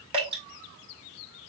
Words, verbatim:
(no speech)